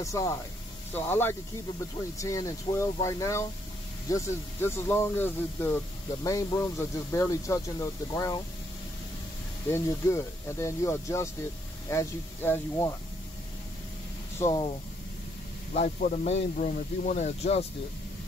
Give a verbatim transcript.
side. So I like to keep it between ten and twelve right now. Just as just as long as the, the, the main brooms are just barely touching the, the ground, then you're good. And then you adjust it as you as you want. So like for the main broom, if you want to adjust it,